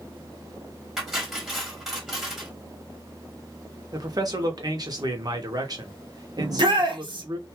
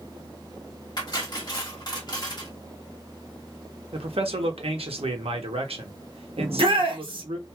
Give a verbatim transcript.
The professor looked anxiously in my direction, and seemed to look through